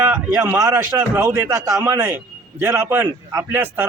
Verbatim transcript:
या महाराष्ट्रात राहू देता कामा नये. जर आपण आपल्या स्तरा